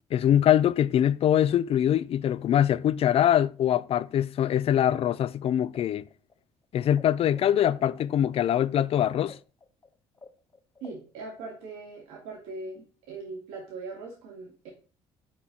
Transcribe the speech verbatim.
Es un caldo que tiene todo eso incluido y, y te lo comes así a cucharadas o aparte eso- es el arroz así como que es el plato de caldo y aparte como que al lado el plato de arroz. Sí, aparte, aparte el plato de arroz con